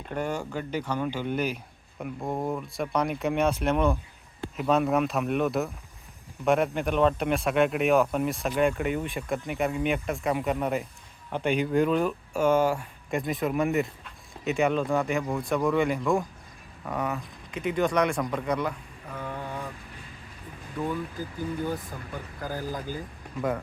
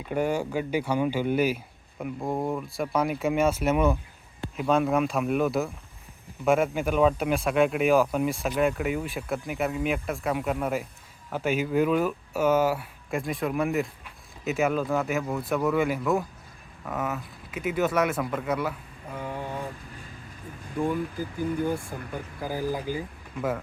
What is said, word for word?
इकडं गड्डे खाणून ठेवलेले, पण बोरचं पाणी कमी असल्यामुळं हे बांधकाम थांबलेलं होतं. बऱ्याच मित्राला वाटतं मी सगळ्याकडे यावं, पण मी सगळ्याकडे येऊ शकत नाही, कारण की मी एकटाच काम करणार आहे. आता ही वेरूळ गजनेश्वर मंदिर येथे आलो होतो. आता ह्या भाऊचा बोरवेल आहे. भाऊ किती दिवस लागले संपर्क करायला? दोन ते तीन दिवस संपर्क करायला लागले. बरं.